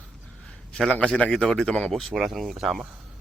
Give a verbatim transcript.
Siya lang kasi nakita ko dito mga boss, wala siyang kasama.